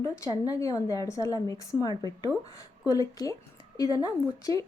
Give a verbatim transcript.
ಚೆನ್ನಾಗಿ ಒಂದು ಎರಡು ಸಲ ಮಿಕ್ಸ್ ಮಾಡಿಬಿಟ್ಟು ಕುಲುಕಿ ಇದನ್ನು ಮುಚ್ಚಿ